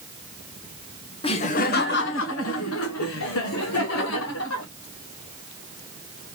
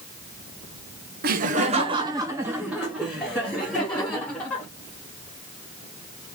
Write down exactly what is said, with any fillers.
(no speech)